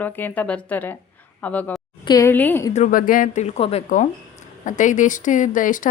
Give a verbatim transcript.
ಕೊಡೋಕೆ ಅಂತ ಬರ್ತಾರೆ. ಆವಾಗ ಕೇಳಿ ಇದ್ರ ಬಗ್ಗೆ ತಿಳ್ಕೊಬೇಕು. ಮತ್ತು ಇದು ಎಷ್ಟು ಎಷ್ಟು